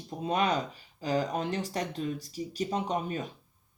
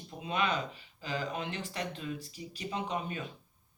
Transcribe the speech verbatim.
Pour moi, heu, on est au stade de ce qui qui est pas encore mûr.